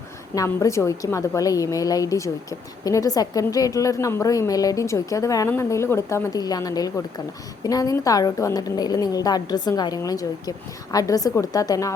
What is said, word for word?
Number ചോദിക്കും, അതുപോലെ email I D ചോദിക്കും. പിന്നെ ഒരു സെക്കൻഡറി ആയിട്ടുള്ളൊരു നമ്പറും ഇമെയിൽ ഐ ഡിയും ചോദിക്കും. അത് വേണമെന്നുണ്ടെങ്കിൽ കൊടുത്താൽ മതി, ഇല്ലാന്നുണ്ടെങ്കിൽ കൊടുക്കണ്ട. പിന്നെ അതിന് താഴോട്ട് വന്നിട്ടുണ്ടെങ്കിൽ നിങ്ങളുടെ അഡ്രസ്സും കാര്യങ്ങളും ചോദിക്കും. അഡ്രസ്സ് കൊടുത്താൽ തന്നെ